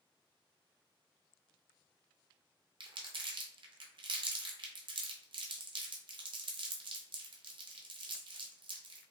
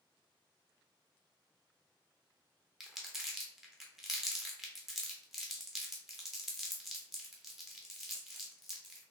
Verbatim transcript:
(no speech)